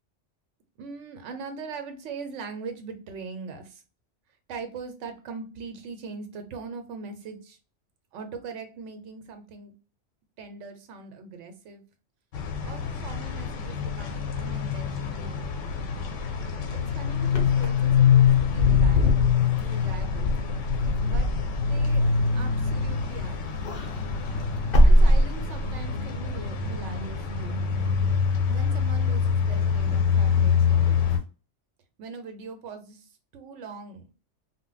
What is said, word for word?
Mm, another I would say is language betraying us. Typos that completely change the tone of a message, autocorrect making something tender sound aggressive, or formal messages becoming unintentionally long. It's funny because words are supposed to be reliable, reliable, but they absolutely aren't. And silence sometimes can be hi- hilarious too. When someone loses their train of thought mid sentence, when a video pauses too long